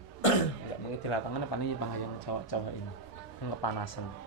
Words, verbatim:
Nggak mungkin di lapangan apa nih panggilnya cowok-cowok ini ngepanasan.